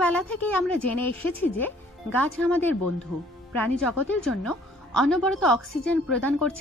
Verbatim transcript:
ছোটবেলা থেকেই আমরা জেনে এসেছি যে গাছ আমাদের বন্ধু, প্রাণী জগতের জন্য অনবরত অক্সিজেন প্রদান করছে